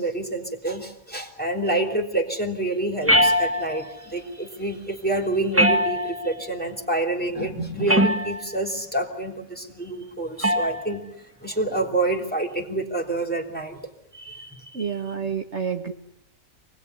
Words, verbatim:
very sensitive, and light reflection really helps at night. Like if we if we are doing very deep reflection and spiraling, it really keeps us stuck into this loophole. So I think we should avoid fighting with others at night. Yeah, I, I agree.